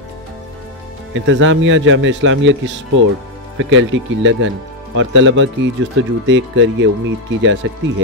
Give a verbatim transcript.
इंतज़ामिया जामिया इस्लामिया की support, faculty की लगन और तलबा की जुस्तजू देख कर ये उम्मीद की जा सकती है